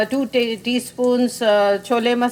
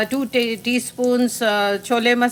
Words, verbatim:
two teaspoons uh, chole masala.